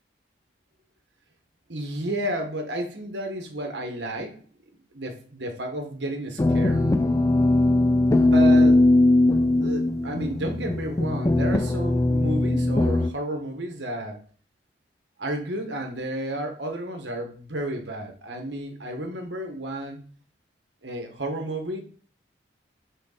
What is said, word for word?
Yeah, but I think that is what I like, the the fact of getting scared. But uh, I mean, don't get me wrong. There are some movies or horror movies that are good, and there are other ones that are very bad. I mean, I remember one uh, horror movie